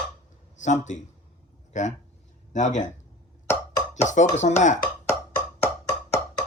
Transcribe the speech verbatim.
something, okay? Now again, just focus on that.